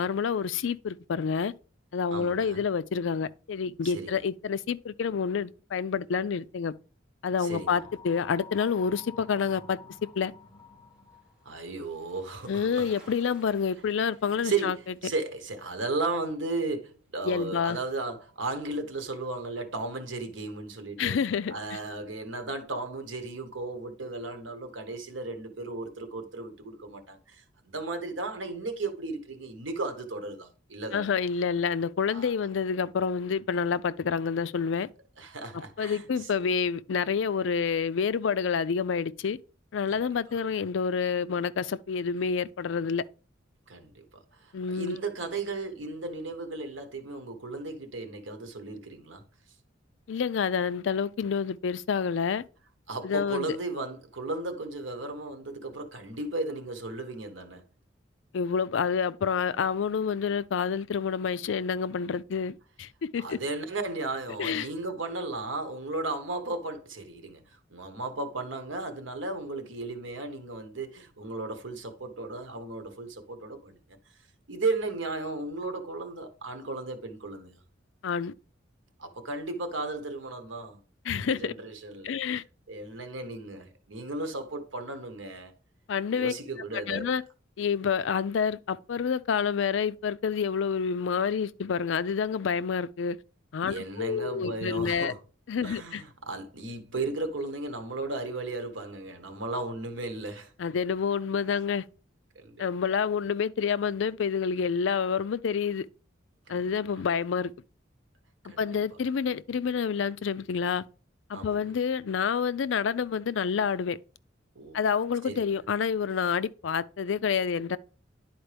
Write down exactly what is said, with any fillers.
நார்மலா ஒரு சீப்பு இருக்கு பாருங்க. அது அவங்களோட ஆமாங்க. இதுல வச்சிருக்காங்க. சரி இங்க சரி. இத்தன இத்தன சீப்பு இருக்கு நம்ம ஒண்ணு எடுத்து பயன்படுத்தலான்னு எடுத்தேங்க. அத அவங்க சரி. பார்த்துட்டு, அடுத்த நாள் ஒரு சீப்ப காணோங்க பத்து சீப்ல. ஐயோ! ம் எப்படிலாம் பாருங்க, எப்படிலாம் இருப்பாங்கன்னு சரி, ஷாக் ஆயிட்டேன். சரி, சரி. அதெல்லாம் வந்து அ இயல்பா? அதாவது ஆ- ஆங்கிலத்தில சொல்லுவாங்கல்ல, டாம் அண்ட் ஜெர்ரி கேம்ன்னு சொல்லிட்டு. அ என்னதான் டாமும், ஜெர்ரியும் கோவப்பட்டு விளையாண்டாலும், கடைசில ரெண்டு பேரும் ஒருத்தருக்கு ஒருத்தர் விட்டு குடுக்க மாட்டாங்க. அந்த மாதிரி தான். ஆனா இன்னைக்கு எப்படி இருக்கிறீங்க? இன்னைக்கும் அது தொடருதா? இல்ல தானே? ஆஹா இல்ல, இல்ல. அந்த ஆ குழந்தை வந்ததுக்கு அப்புறம் வந்து இப்ப நல்லா பார்த்துக்கிறாங்கன்னு தான் சொல்லுவேன். அப்போதைக்கும் இப்ப வே நெறைய ஒரு வேறுபாடுகள் அதிகமாயிடுச்சு. நல்லா தான் கண்டிப்பா. பார்த்துக்கிறாங்க. எந்த ஒரு மனக்கசப்பு எதுவுமே ஏற்படுறதில்ல. கண்டிப்பா. ம். இந்த கதைகள், இந்த நினைவுகள் எல்லாத்தையுமே உங்க குழந்தைகிட்ட என்னைக்காவது சொல்லியிருக்கிறீங்களா? இல்லங்க. அது அந்த அளவுக்கு இன்னும் அது பெருசாகல. அப்போ அதான் வந்து குழந்தை வந் குழந்தை கொஞ்சம் விவரமா வந்ததுக்கப்புறம் கண்டிப்பா இத நீங்க சொல்லுவீங்க தானே? இவ்ளோ அது அப்புறம் அ- அவனும் வந்து காதல் திருமணம் ஆயிடுச்சு என்னங்க பண்றது? அது என்னங்க நியாயம்? நீங்க பண்ணலாம். உங்களோட அம்மா, அப்பா பண் சரி இருங்க. உங்க அம்மா, அப்பா பண்ணாங்க. அதனால உங்களுக்கு எளிமையா நீங்க வந்து உங்களோட ஃபுல் சப்போர்ட்டோட அவங்களோட ஃபுல் சப்போர்ட்டோட பண்ணீங்க. இது என்ன நியாயம்? உங்களோட குழந்தை ஆண் குழந்தையா? பெண் குழந்தையா? ஆண். அப்ப கண்டிப்பா காதல் திருமணம் தான். இந்த ஜெனரேஷன்ல. என்னங்க நீங்க? நீங்களும் சப்போர்ட் பண்ணணுங்க. யோசிக்க பண்ணுவேங்க. பட் கூடாது. ஆனா, இப்ப அந்த அப்ப இருந்த காலம் வேற, இப்ப இருக்கிறது எவ்வளோ மாறிருச்சு பாருங்க. அதுதாங்க பயமா இருக்கு. ஆணுக்கும் என்னங்க இது இல்ல. பயம்? அந் இப்ப இருக்கிற குழந்தைங்க நம்மளோட அறிவாளியா இருப்பாங்கங்க. நம்மலாம் ஒண்ணுமே இல்ல. அது என்னமோ உண்மதாங்க. கண்டிப்பா, நம்மலாம் ஒண்ணுமே தெரியாம இருந்தோம். இப்ப இதுங்களுக்கு எல்லா விவரமும் தெரியுது. அதுதான் இப்ப கண்டிப்பா, பயமா இருக்கு. அப்ப அந்த கண்டிப்பா. திருமண திருமண விழான்னு சொன்னேன் பார்த்தீங்களா? அப்ப ஆமாங்க. வந்து நான் வந்து நடனம் வந்து நல்லா ஆடுவேன். ஓ! அது அவங்களுக்கும் சரிங்க. தெரியும். ஆனா இவர நான் ஆடி பார்த்ததே கிடையாது.